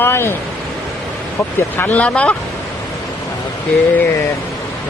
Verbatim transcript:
ครบเจ็ดชั้นแล้วเนาะโอเค